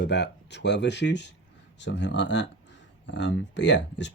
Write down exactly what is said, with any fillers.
about twelve issues, something like that. Um, but yeah, it's